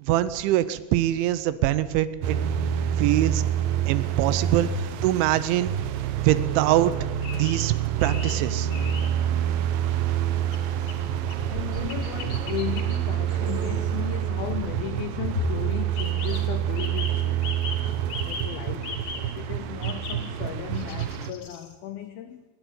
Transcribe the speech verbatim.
Once you experience the benefit, it feels impossible to imagine without these practices. And you know what really fascinates me is how meditation slowly changes the way we experience like life itself. It is not some sudden magical transformation,